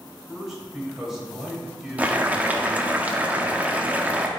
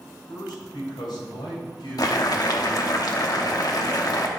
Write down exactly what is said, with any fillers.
First, because life gives